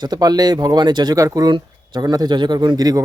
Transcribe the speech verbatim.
যত পারলে ভগবানের জয়জয়কার করুন, জগন্নাথের জয়জয়কার করুন, গিরি